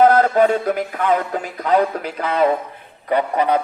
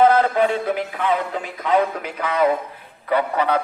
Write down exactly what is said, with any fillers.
করার পরে তুমি খাও তুমি খাও তুমি খাও কখনো